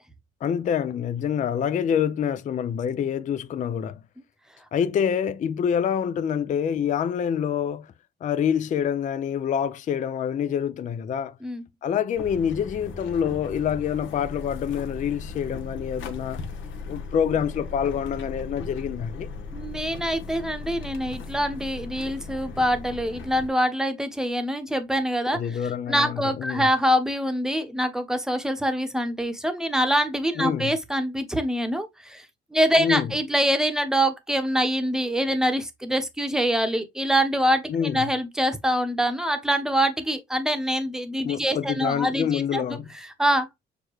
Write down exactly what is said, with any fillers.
అంతే అండి. నిజంగా అలాగే జరుగుతున్నాయి అసలు మనం బయట ఏది జూసుకున్నా గూడా. అయితే ఇప్పుడు ఎలా ఉంటుందంటే ఈ ఆన్‌లైన్‌లో ఆహ్, రీల్స్ చేయడం గానీ, వ్లాగ్స్ చేయడం అవన్నీ జరుగుతున్నాయి గదా! హ్మ్. అలాగే మీ నిజ జీవితంలో ఇలాగేమన్నా పాటలు పాడడం, ఏదైనా రీల్స్ చేయడం గానీ, ఏదన్నా ప్రోగ్రామ్స్‌లో పాల్గొనడం గానీ ఏదన్నా జరిగిందా అండి? నేనైతేనండి నేను ఇట్లాంటి రీల్స్, పాటలు ఇట్లాంటి వాటిలో అయితే చెయ్యను. చెప్పాను గదా! కొద్దిగా దూరంగానే ఉంటారు. నాకొక హ్మ్. హా హాబీ ఉంది. నాకొక సోషల్ సర్వీస్ అంటే ఇష్టం. నేను అలాంటివి నా హ్మ్. ఫేస్ కనిపించనియను. ఏదైనా హ్మ్. ఇట్లా ఏదైనా డాగ్‌కి ఏమన్నా అయ్యింది, ఏదైనా రిస్క్ రెస్క్యూ చేయాలి. ఇలాంటి వాటికి హ్మ్. నేను హెల్ప్ చేస్తా ఉంటాను. అట్లాంటి వాటికి అంటే నేను ది ఇది ము కొద్ది చేశాను, అది దానికి ముందులో చేశాను. ఆ!